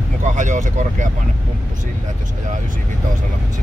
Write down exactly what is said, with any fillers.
muka hajoaa se korkeapainepumppu sillä, että jos ajaa yhdeksänkymmentäviisi, mutta